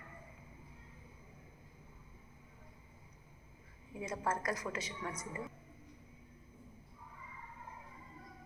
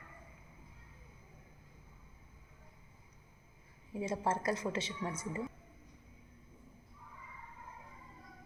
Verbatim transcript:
ಇದೆಲ್ಲ ಪಾರ್ಕಲ್ಲಿ ಫೋಟೋಶೂಟ್ ಮಾಡಿಸಿದ್ದು.